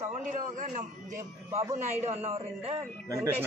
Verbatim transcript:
ತಗೊಂಡಿರುವಾಗ ನಮ್ಮ ಬಾಬು ನಾಯ್ಡು ಅನ್ನೋರಿಂದ